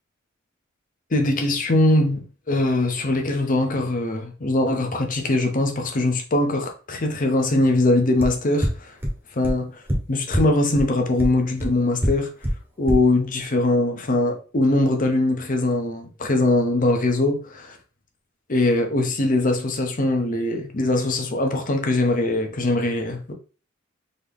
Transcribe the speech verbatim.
C'est des questions euh, sur lesquelles je dois encore, euh, je dois encore pratiquer, je pense, parce que je ne suis pas encore très très renseigné vis-à-vis des masters. Enfin, je me suis très mal renseigné par rapport au module de mon master, aux différents, enfin, au nombre d'alumni présents, présents dans le réseau, et aussi les associations, les, les associations importantes que j'aimerais, que j'aimerais